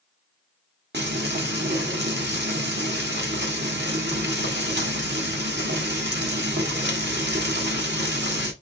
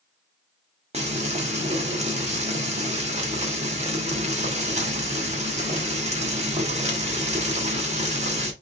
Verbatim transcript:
(no speech)